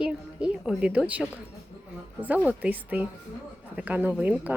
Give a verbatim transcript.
І обідочок золотистий. Така новинка.